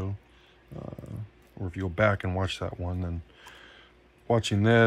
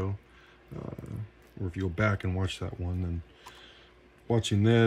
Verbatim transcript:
Uh, or if you go back and watch that one, then watching this.